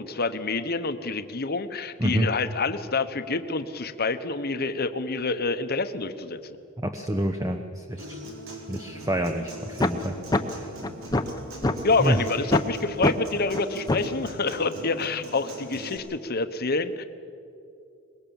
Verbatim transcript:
Und zwar die Medien und die Regierung, die Mhm. halt alles dafür gibt, uns zu spalten, um ihre äh, um ihre, äh, Interessen durchzusetzen. Absolut, ja. Ist echt nicht feierlich, auf jeden Fall. Ja, mein Ja. Lieber, es hat mich gefreut, mit dir darüber zu sprechen und dir auch die Geschichte zu erzählen.